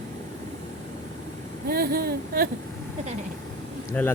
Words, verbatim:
Lala